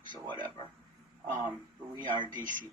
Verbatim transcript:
or whatever. Um, we are D C